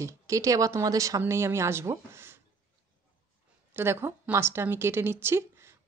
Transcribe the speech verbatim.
কেটে আবার তোমাদের সামনেই আমি আসব। তো দেখো মাছটা আমি কেটে নিচ্ছি।